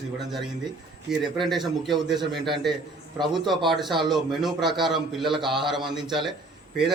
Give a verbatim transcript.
ఇవ్వడం జరిగింది. ఈ రిప్రజెంటేషన్ ముఖ్య ఉద్దేశం ఏంటంటే ప్రభుత్వ పాఠశాలలో మెనూ ప్రకారం పిల్లలకు ఆహారం అందించాలి.